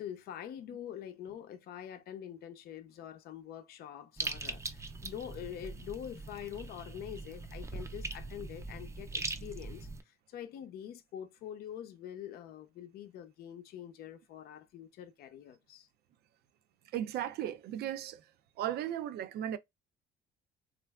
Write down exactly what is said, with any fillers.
So if I do, like, no, if I attend internships or some workshops, or uh, no, uh, though if I don't organize it, I can just attend it and get experience. So I think these portfolios will uh, will be the game changer for our future careers. Exactly, because always I would recommend